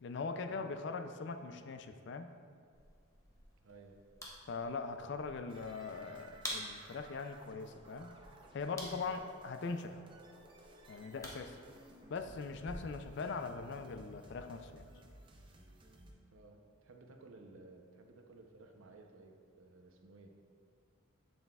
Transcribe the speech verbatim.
لان هو كده كده بيخرج السمك مش ناشف، فاهم؟ ايوه. فلا هتخرج الفراخ يعني كويسه، فاهم؟ هي برضو طبعا هتنشف يعني، ده اساسي، بس مش نفس النشفان على برنامج الفراخ نفسه يعني. تحب تاكل ال... تحب تاكل الفراخ مع ايه طيب؟ اسمه ايه؟